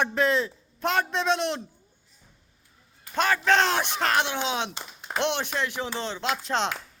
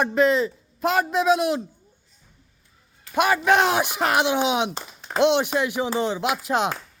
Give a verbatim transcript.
ফাটবে ফাটবে balloon ফাটবে অসাধারণ ও সেই সুন্দর বাচ্চা